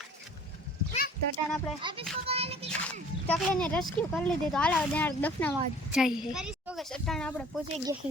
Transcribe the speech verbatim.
તો ટાણ આપણે ચકલીને રેસ્ક્યુ કરી લીધી તો હાલ દફનામાં જઈએ તો કે સટાણ આપણે પહોંચી ગયા